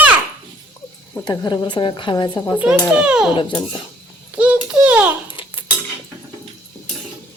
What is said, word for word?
आता घरभर सगळं खाव्याचा वास यायला लागला गुलाबजामचा.